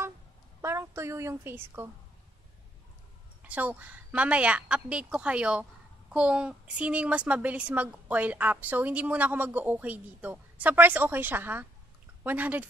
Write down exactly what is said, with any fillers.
parang tuyo yung face ko. So, mamaya, update ko kayo kung sino yung mas mabilis mag-oil up. So, hindi muna ako mag-okay dito. Sa price, okay siya, ha? one hundred